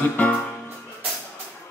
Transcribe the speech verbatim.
(no speech)